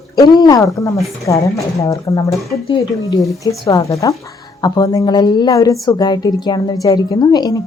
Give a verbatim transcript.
എല്ലാവർക്കും നമസ്കാരം. എല്ലാവർക്കും നമ്മുടെ പുതിയൊരു വീഡിയോയിലേക്ക് സ്വാഗതം. അപ്പോൾ നിങ്ങളെല്ലാവരും സുഖമായിട്ടിരിക്കുകയാണെന്ന് വിചാരിക്കുന്നു. എനിക്ക്